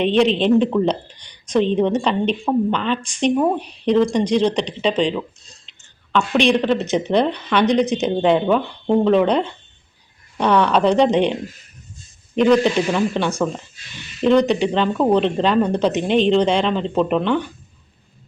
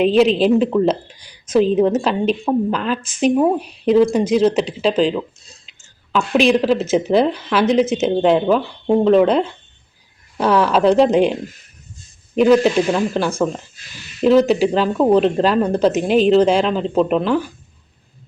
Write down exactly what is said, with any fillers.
Year எண்டுக்குள்ளே. So இது வந்து கண்டிப்பாக மேக்ஸிமம் இருபத்தஞ்சி இருபத்தெட்டு கிட்ட போயிடும். அப்படி இருக்கிற பட்சத்தில் அஞ்சு லட்சத்தி அறுபதாயிரரூபா உங்களோட அதாவது அந்த இருபத்தெட்டு கிராமுக்கு நான் சொல்கிறேன், இருபத்தெட்டு கிராமுக்கு ஒரு கிராம் வந்து பார்த்திங்கன்னா இருபதாயிரம் மாதிரி போட்டோன்னா